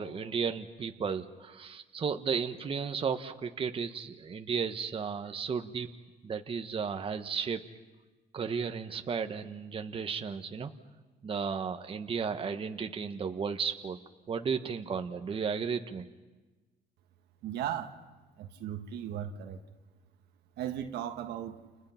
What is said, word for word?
Indian people. So the influence of cricket is India is uh, so deep that is uh, has shaped career inspired and generations, you know, the India identity in the world sport. What do you think on that? Do you agree with me? Yeah, absolutely, you are correct. As we talk about